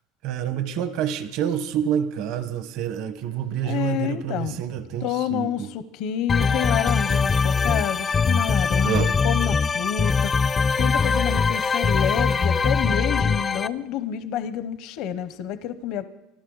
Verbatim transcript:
Caramba, tinha uma caixa, tinha um suco lá em casa. Será que eu vou abrir a É, geladeira pra ver se então, ainda tem um toma um suco? suquinho, tem laranja na sua casa, chupa uma laranja, Ah, come uma fruta, tenta fazer uma refeição leve, até mesmo não dormir de barriga muito cheia, né? Você não vai querer comer